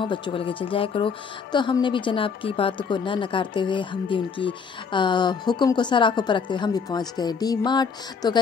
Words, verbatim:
बच्चों को लेकर चल जाया करो। तो हमने भी जनाब की बात को न नकारते हुए हम भी उनकी हुक्म को सर आंखों पर रखते हुए हम भी पहुँच गए डी मार्ट। तो